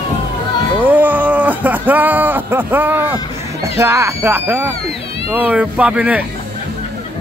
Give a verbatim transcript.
Oh, oh, we're popping it.